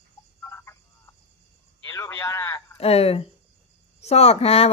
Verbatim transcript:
เห็นรูปพญานาคเออซอกฮะ